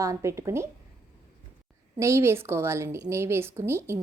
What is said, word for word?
Pan పెట్టుకుని నెయ్యి వేసుకోవాలండి. నెయ్యి వేసుకుని